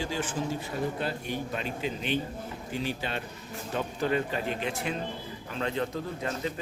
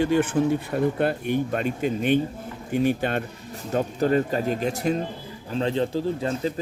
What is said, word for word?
যদিও সন্দীপ সাধকা এই বাড়িতে নেই, তিনি তার দপ্তরের কাজে গেছেন। আমরা যতদূর জানতে